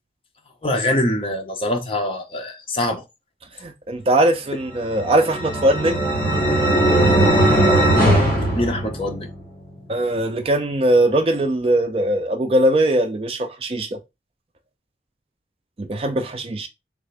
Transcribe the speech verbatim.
غانم نظراتها صعبة. انت عارف ان عارف احمد فؤاد نجم؟ مين أحمد فؤاد نجم؟ آه، اللي كان الراجل ال- ابو جلابيه اللي بيشرب حشيش ده، اللي بيحب الحشيش.